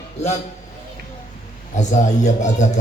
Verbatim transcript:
lak asa iya ba'daka